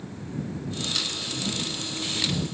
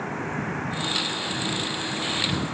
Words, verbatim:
(no speech)